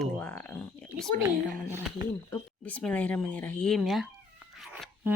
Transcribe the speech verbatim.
Dua. Ya, bismillahirrahmanirrahim. Up, bismillahirrahmanirrahim ya.